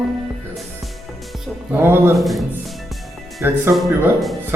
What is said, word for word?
Yes. Super. No other things except your